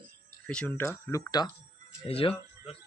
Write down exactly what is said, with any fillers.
পেছনটা লুকটা এই যে